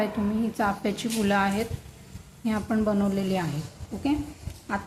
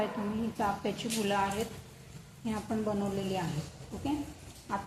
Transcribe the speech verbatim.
तुम्ही ही चाफ्याची फुलं आहेत, ही आपण बनवलेली आहेत. ओके, आता